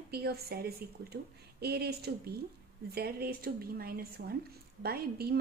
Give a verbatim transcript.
P of z is equal to a raised to b, z raised to b minus one by b